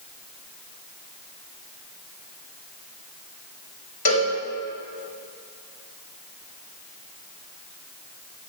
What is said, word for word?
(no speech)